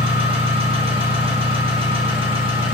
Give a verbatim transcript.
(no speech)